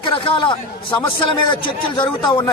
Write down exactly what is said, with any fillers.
రకరకాల సమస్యల మీద చర్చలు జరుగుతూ ఉన్నాయి.